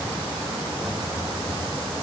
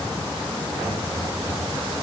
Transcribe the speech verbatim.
(no speech)